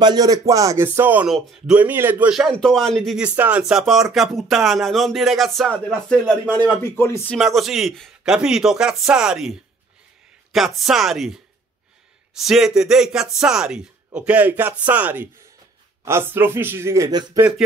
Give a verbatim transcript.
spagliore qua, che sono duemiladuecento anni di distanza, porca puttana, non dire cazzate, la stella rimaneva piccolissima così, capito? Cazzari, cazzari, siete dei cazzari, ok? Cazzari, astrofisici, perché